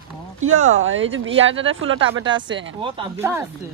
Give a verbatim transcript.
কিয় এই যে ইয়াৰ এটা ফুলৰ টাব এটা আছে। অ টাব আছে।